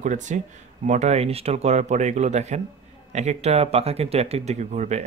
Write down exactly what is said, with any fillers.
করেছি। Motor install করার পরে এগুলো দেখেন এক একটা পাখা কিন্তু এক এক দিকে ঘুরবে।